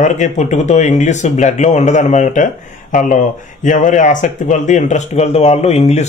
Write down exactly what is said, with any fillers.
ఎవరికి పుట్టుకతో English blood లో ఉండదు అనమాట. వాళ్ళు ఎవరి ఆసక్తి కొలది ఇంట్రెస్ట్ కొలది వాళ్ళు ఇంగ్లీష్